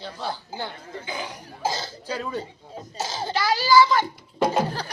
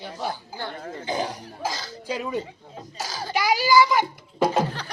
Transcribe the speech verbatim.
சரி விடு.